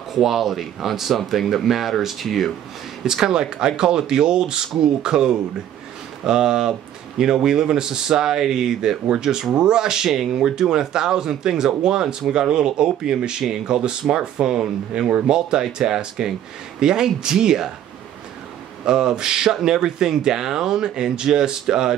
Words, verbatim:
quality on something that matters to you. It's kind of like, I call it the old school code. Uh, you know, we live in a society that we're just rushing, we're doing a thousand things at once, and we got a little opium machine called the smartphone, and we're multitasking. The idea of shutting everything down and just uh,